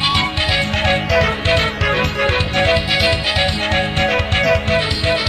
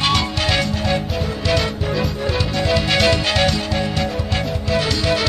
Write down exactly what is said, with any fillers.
(no speech)